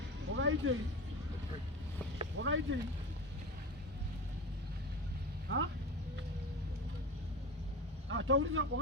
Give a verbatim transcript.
Vogaiti. Vogaiti. Ha? Ah, tauliza